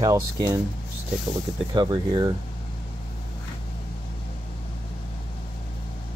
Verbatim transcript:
cow skin. Just take a look at the cover here.